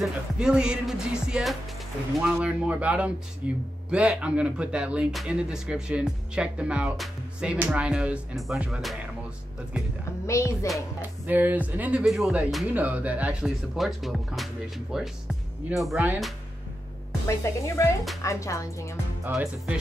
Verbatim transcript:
isn't affiliated with G C F, but if you want to learn more about them, you bet I'm going to put that link in the description. Check them out. Saving rhinos and a bunch of other animals. Let's get it done. Amazing. There's an individual that you know that actually supports Global Conservation Force. You know Brian? My second year Brian? I'm challenging him. Oh, it's official.